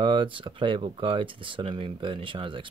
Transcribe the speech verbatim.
Cards, a playable guide to the Sun and Moon Burning Shadows